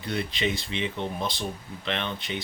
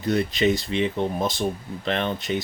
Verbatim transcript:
good chase vehicle, muscle bound chase